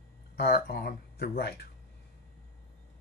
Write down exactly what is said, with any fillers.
are on the right.